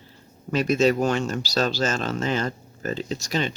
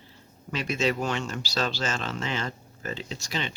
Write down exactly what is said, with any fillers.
maybe they worn themselves out on that, but it's going to